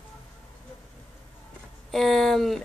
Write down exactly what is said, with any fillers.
Um,